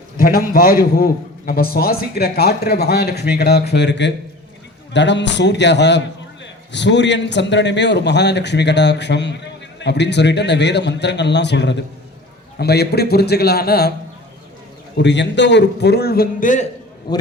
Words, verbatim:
தனம் வாயுஹு, நம்ம சுவாசிக்கிற காற்ற மகாலட்சுமி கடாட்சம் இருக்கு. தனம் சூரியஹ, சூரியன் சந்திரனுமே ஒரு மகாலட்சுமி கடாட்சம் அப்படின்னு சொல்லிட்டு அந்த வேத மந்திரங்கள்லாம் சொல்றது. நம்ம எப்படி புரிஞ்சுக்கலாம்னா, ஒரு எந்த ஒரு பொருள் வந்து